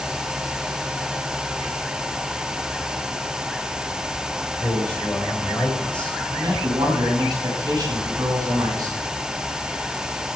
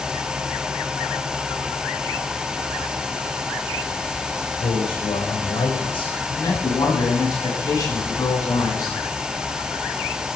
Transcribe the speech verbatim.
Oh, yeah, right. You have to wonder any expectations grow on us.